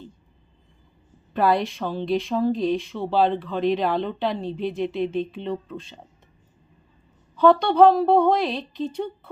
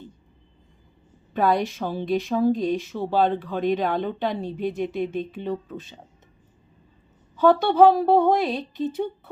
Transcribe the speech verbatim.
প্রায় সঙ্গে সঙ্গে শোবার ঘরের আলোটা নিভে যেতে দেখল প্রসাদ। হতভম্ব হয়ে কিছুক্ষণ